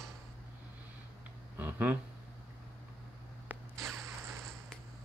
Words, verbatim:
Uh-huh.